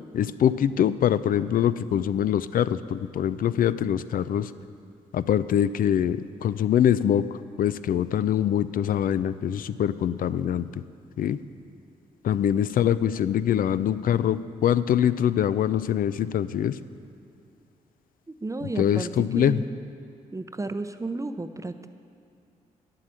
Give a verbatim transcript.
Es poquito para, por ejemplo, lo que consumen los carros, porque, por ejemplo, fíjate, los carros, aparte de que consumen smog, pues que botan humo y toda esa vaina, que eso es súper contaminante, ¿sí? También está la cuestión de que lavando un carro, ¿cuántos litros de agua no se necesitan, sí ves? No, y Entonces es aparte que complejo. un carro es un lujo prácticamente.